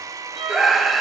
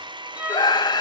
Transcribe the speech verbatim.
(no speech)